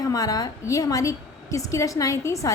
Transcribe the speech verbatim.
हमारा ये हमारी किसकी रचनाएं थी?